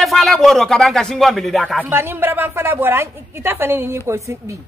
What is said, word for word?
fala boro ka banka singwa mbili da ka mbani mbra ban fala bora ita fane ni ko bi